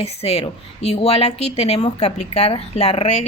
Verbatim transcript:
es cero. Igual aquí tenemos que aplicar la regla